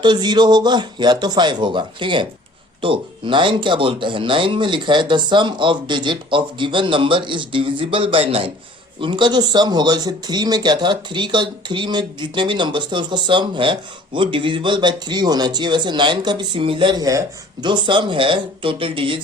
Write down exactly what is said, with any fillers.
तो जीरो होगा या तो फाइव होगा, ठीक है। तो नाइन क्या बोलता है, नाइन में लिखा है the some of digit of given number is divisible by nine. उनका जो सम होगा, जैसे थ्री में क्या था, थ्री का थ्री में जितने भी नंबर्स थे उसका सम है वो डिविजिबल बाय थ्री होना चाहिए। वैसे नाइन का भी सिमिलर है, जो सम है टोटल डिजिट